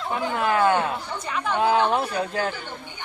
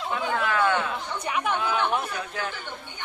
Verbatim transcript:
啊，啊，老小姐。